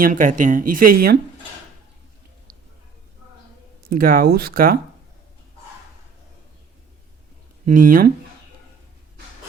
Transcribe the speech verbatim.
नियम कहते हैं। इसे ही हम गाउस का नियम